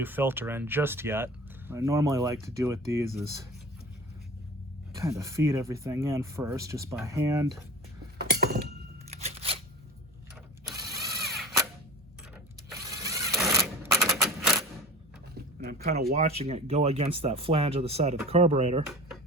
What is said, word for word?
filter in just yet. What I normally like to do with these is kind of feed everything in first, just by hand. And I'm kind of watching it go against that flange of the side of the carburetor.